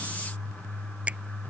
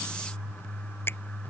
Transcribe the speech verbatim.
(no speech)